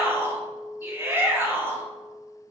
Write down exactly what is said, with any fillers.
(no speech)